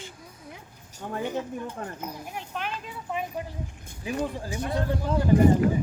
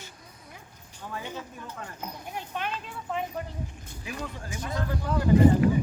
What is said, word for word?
આમાં એક એક દી રોકાણા. પાણી દે તો પાણી પડે. લીંબુ લીંબુ શરબત પાવ.